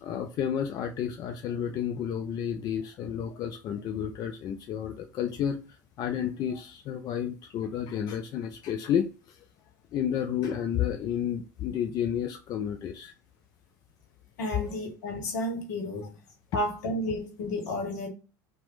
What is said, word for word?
Uh, famous artists are celebrating globally. These uh, local contributors ensure the culture identity survive through the generation, especially in the rural and the indigenous communities. And the unsung heroes often live in the ordinary